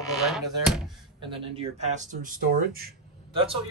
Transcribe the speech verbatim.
Go right into there, and then into your pass-through storage. That's what